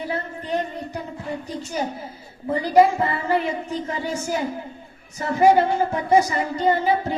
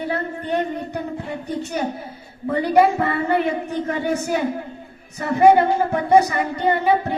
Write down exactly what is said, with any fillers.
તે વિઠ્ઠલનું પ્રતીક છે. બલિદાન ભાવના વ્યક્ત કરે છે. સફેદ રંગનો પટ્ટો શાંતિ અને